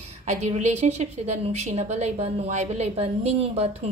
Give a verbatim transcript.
ꯍꯥꯏꯗꯤ ꯔꯤꯂꯦꯁꯟꯁꯤꯞꯁꯤꯗ ꯅꯨꯡꯁꯤꯅꯕ ꯂꯩꯕ ꯅꯨꯡꯉꯥꯏꯕ ꯂꯩꯕ ꯅꯤꯡꯕ